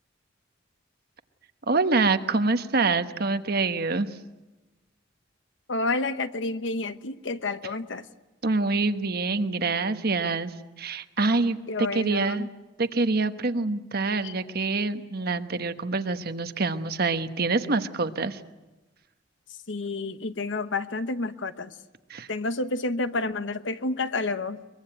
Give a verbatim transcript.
Hola, ¿cómo estás? ¿Cómo te ha ido? Hola, Catherine, bien, ¿y a ti? ¿Qué tal? ¿Cómo estás? Muy bien, gracias. Ay, Qué te quería, bueno. te quería preguntar, ya que en la anterior conversación nos quedamos ahí, ¿tienes mascotas? Sí, y tengo bastantes mascotas. Tengo suficiente para mandarte un catálogo.